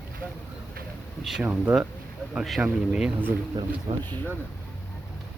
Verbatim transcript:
Şu anda akşam yemeği hazırlıklarımız var.